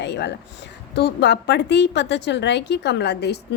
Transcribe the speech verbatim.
ये वाला। तो पढ़ते ही पता चल रहा है कि कमला देश